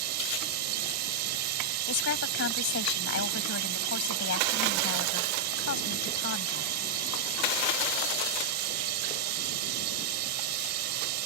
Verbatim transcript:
A scrap of conversation I overheard in the course of the afternoon, however, caused me to ponder.